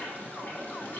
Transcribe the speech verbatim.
(no speech)